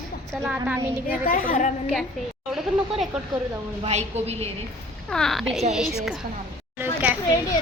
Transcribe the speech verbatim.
चला आता आम्ही निघणार कॅफे. एवढं पण नको रेकॉर्ड करू जाऊ भाई को भी ले रे. हाँ कॅफे